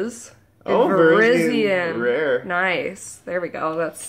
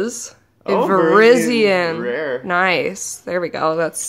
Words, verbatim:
Oh, Virizion. Rare. Nice. There we go. That's